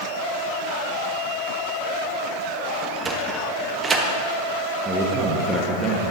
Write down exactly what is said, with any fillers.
I will come back again.